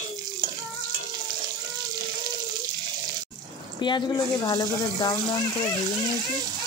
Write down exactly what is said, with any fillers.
পেঁয়াজগুলোকে ভালো করে ব্রাউন ব্রাউন করে ভেজে নিয়েছি।